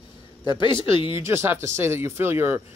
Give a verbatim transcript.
that basically you just have to say that you feel you're